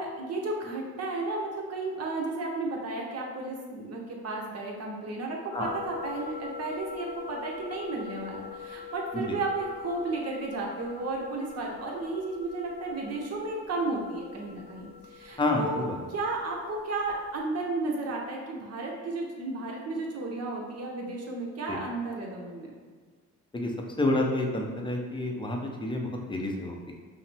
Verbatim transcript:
ये जो घटना है ना मतलब कई अ, जैसे आपने बताया कि आप पुलिस के पास गए कंप्लेन और आपको हाँ, पता था पहले पहले से ही आपको पता है कि नहीं मिलने वाला। बट फिर भी जी। आप एक होप लेकर के जाते हो और पुलिस वाले और यही चीज़ मुझे लगता है विदेशों में कम होती है कहीं न कहीं। हाँ, तो सही बात है। क्या आपको क्या अंदर नज़र आता है कि भारत की जो भारत में जो चोरियाँ होती हैं विदेशों में क्या जी। अंतर है दोनों में? देखिए, सबसे बड़ा तो एक अंतर है कि वहाँ पे चीज़ें बहुत तेज़ी से होती हैं।